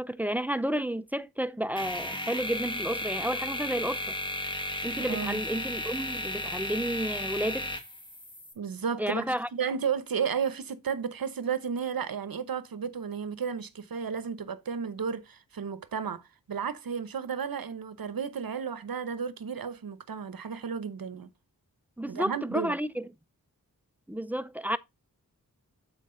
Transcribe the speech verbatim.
فكر كده، يعني احنا دور الست بقى حلو جدا في الاسره. يعني اول حاجه مثلا زي الاسره، انت اللي بتعلم، مم. انت الام اللي بتعلمي ولادك. بالظبط يعني بقى، مثلا عشان كده انت قلتي ايه، ايوه في ستات بتحس دلوقتي ان هي لا، يعني ايه تقعد في بيته، وان هي كده مش كفايه، لازم تبقى بتعمل دور في المجتمع. بالعكس، هي مش واخده بالها انه تربيه العيال لوحدها ده دور كبير قوي في المجتمع، ده حاجه حلوه جدا يعني، ده بالظبط، اهم برافو دور. عليكي كده. بالظبط.